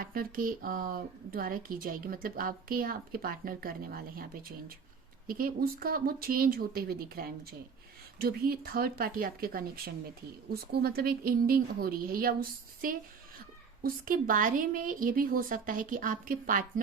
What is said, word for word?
Partner के द्वारा की जाएगी, मतलब आपके या आपके पार्टनर करने वाले हैं यहाँ पे चेंज, ठीक है। उसका वो चेंज होते हुए दिख रहा है मुझे। जो भी थर्ड पार्टी आपके कनेक्शन में थी उसको मतलब एक एंडिंग हो रही है, या उससे उसके बारे में ये भी हो सकता है कि आपके पार्टनर